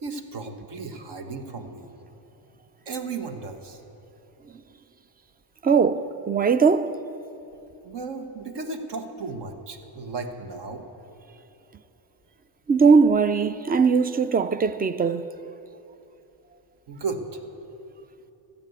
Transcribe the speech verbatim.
He's probably hiding from me. Everyone does. Oh, why though? Well, because I talk too much, like now. Don't worry, I'm used to talkative people. Good.